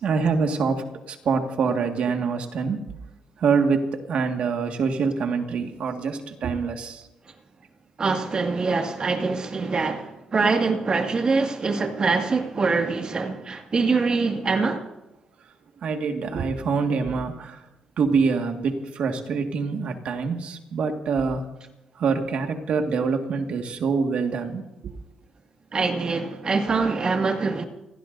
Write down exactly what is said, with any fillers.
I have a soft spot for uh, Jane Austen. Her wit and uh, social commentary are just timeless. Austen, yes, I can see that. Pride and Prejudice is a classic for a reason. Did you read Emma? I did. I found Emma to be a bit frustrating at times, but uh, her character development is so well done. I did. I found Emma to be